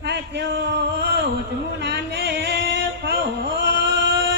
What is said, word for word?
พระเจ้าจงนานเอ